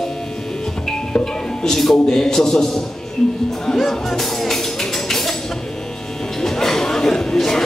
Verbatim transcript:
这是高地出出。